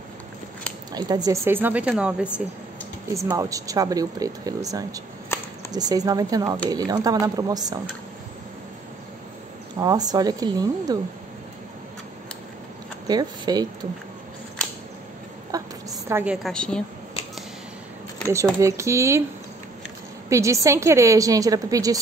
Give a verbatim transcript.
Aí tá dezesseis reais e noventa e nove centavos esse esmalte de Fabril preto reluzente. dezesseis reais e noventa e nove centavos. Ele não tava na promoção. Nossa, olha que lindo. Perfeito. Ah, estraguei a caixinha. Deixa eu ver aqui. Pedi sem querer, gente. Era pra pedir